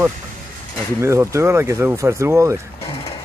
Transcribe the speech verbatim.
Því miður þá dugar það ekki þegar þú fær þrjú á þig.